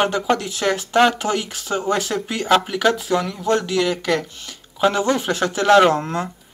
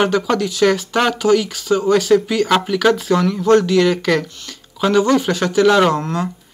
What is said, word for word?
Qua dice stato X U S B applicazioni, vuol dire che quando voi flashate la ROM